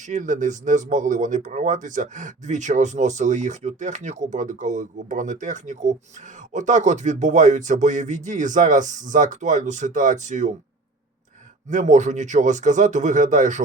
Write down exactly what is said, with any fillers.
щільне, не, не змогли вони прорватися, двічі розносили їхню техніку, бронетехніку. Отак от відбуваються бойові дії. Зараз за актуальну ситуацію не можу нічого сказати. Виглядає, що